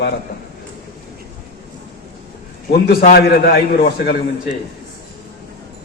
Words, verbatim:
ಭಾರತ ಒಂದು ಸಾವಿರದ ಐನೂರು ವರ್ಷಗಳ ಮುಂಚೆ